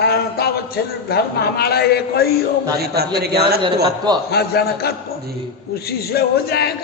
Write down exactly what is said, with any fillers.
तावच्छेद धर्म हमारा एक ही होगा, जनकत्व, हाँ जनकत्व उसी से हो जाएगा।